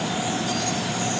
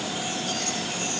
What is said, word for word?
(no speech)